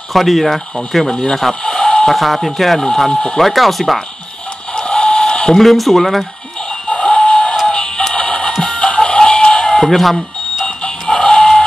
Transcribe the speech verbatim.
ข้อดีนะของเครื่องแบบนี้นะครับราคาเพียงแค่ หนึ่งพันหกร้อยเก้าสิบ บาทผมลืมสูตรแล้วนะผมจะท